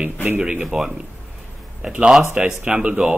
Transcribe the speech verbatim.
lingering upon me. At last I scrambled off